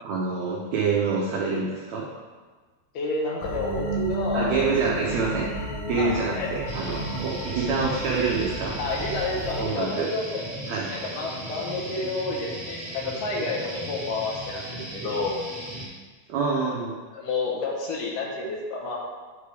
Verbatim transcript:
あの、ゲームをされるんですか？ええ、なんかね、僕あ、がゲームじゃなくて、すいません。ゲームあ、じゃなくて、あの、おギターを弾かれるんですか？あ、ギターですか。音あ、僕楽。はね、はい。なんかババンド系が多いですね。なんか海外の日本も合わせてなんですけど、ああ、もうがっつり、なんて言うんですか、まあ